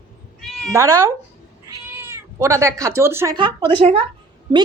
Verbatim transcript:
দাঁড়াও, ওরা দেখ খাচ্ছে, ওদের সঙ্গে খা, ওদের সঙ্গে খা।